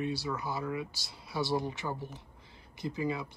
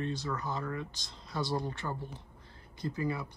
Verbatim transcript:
or hotter, it has a little trouble keeping up.